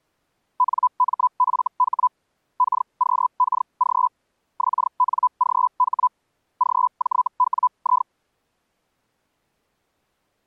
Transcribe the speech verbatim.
(no speech)